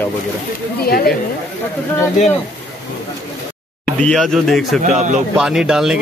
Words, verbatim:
वगैरह। दिया जो देख सकते हो आप लोग, पानी डालने के